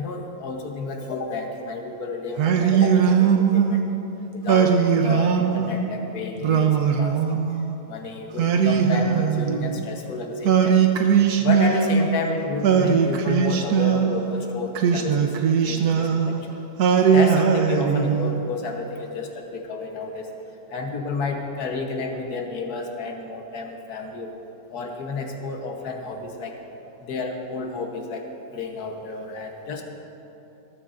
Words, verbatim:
You know, also think like about banking, many people rely on Hare online Ram, payment without Hare uh, internet, Ram, like paying bills, Rama transferring Rama, money could become Hare time consuming Hare, and stressful at the same time. Hare But at the same time, it Krishna, would make Hare people more aware of Krishna, local stores and Krishna services, reducing physical Krishna, touch. Hare That's something we often Hare. ignore because everything is just a click away nowadays. And people might uh, reconnect with their neighbors, spend more time with family, or even explore offline hobbies like their old hobbies like playing outdoor and just